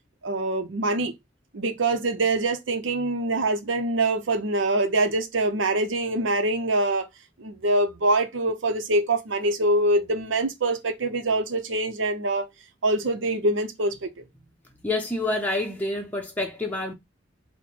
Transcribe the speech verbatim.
uh, money, because they're just thinking the husband uh, for uh, they're just uh, marrying marrying uh, the boy to for the sake of money. So the men's perspective is also changed, and uh, also the women's perspective. Yes, you are right. Their perspective are